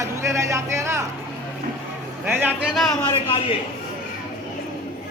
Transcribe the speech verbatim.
अधूरे रह जाते हैं ना, रह जाते हैं ना हमारे कार्य।